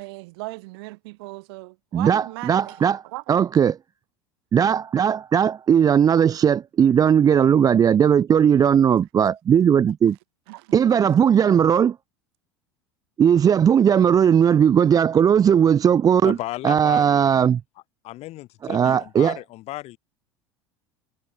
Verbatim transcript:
he's loyal to Nuer people. So why that that that okay. That that that is another shit. You don't get a look at it. They will told you don't know, but this is what it is. Even a Punjab Marol, you see a Punjab Marol in Nuer because they are close with so-called uh, uh, yeah.